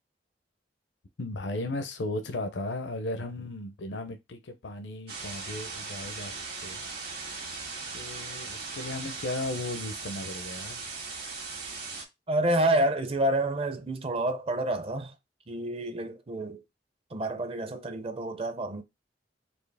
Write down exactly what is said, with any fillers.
भाई मैं सोच रहा था, अगर हम बिना मिट्टी के पानी पौधे उगाए जा सकते तो उसके लिए हमें क्या वो यूज़ करना पड़ेगा यार। अरे हाँ यार, इसी बारे में मैं इस बीच थोड़ा बहुत पढ़ रहा था कि लाइक तुम्हारे पास एक ऐसा तरीका तो होता है फार्मिंग